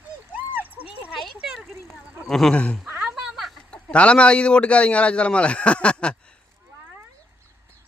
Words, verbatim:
தலைமையில இது போட்டுக்காதீங்க யாராச்சும் தலைமையில